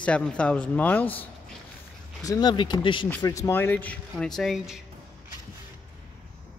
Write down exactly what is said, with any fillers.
seven thousand miles. It's in lovely condition for its mileage and its age.